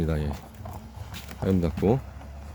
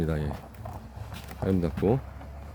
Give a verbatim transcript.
예. 하얀닭도